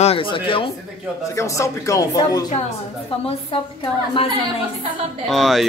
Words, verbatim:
Isso aqui é um, isso aqui é um salpicão, o famoso. Salpicão, o famoso salpicão amazonense. Olha.